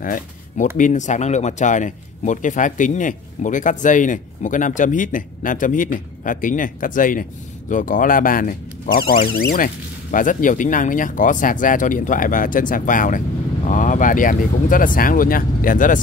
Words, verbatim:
Đấy, một pin sạc năng lượng mặt trời này, một cái phá kính này, một cái cắt dây này, một cái nam châm hít này, nam châm hít này, phá kính này, cắt dây này, rồi có la bàn này, có còi hú này và rất nhiều tính năng nữa nhá. Có sạc ra cho điện thoại và chân sạc vào này. Đó, và đèn thì cũng rất là sáng luôn nhá. Đèn rất là